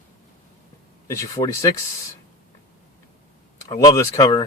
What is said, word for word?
Issue forty-six. I love this cover.